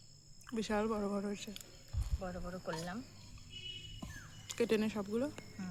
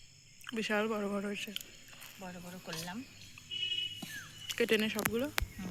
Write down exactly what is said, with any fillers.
বিশাল বড় বড় হয়েছে, বড় বড় করলাম, কেটে নে সবগুলো।